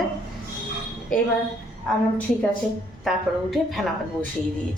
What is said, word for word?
এবার আমি ঠিক আছে, তারপরে উঠে ফেনা ভাত বসিয়ে দিয়েছি।